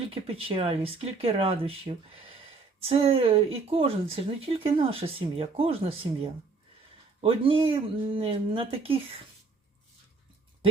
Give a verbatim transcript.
скільки печалі, скільки радощів. Це і кожен, це ж не тільки наша сім'я, кожна сім'я. Одні на таких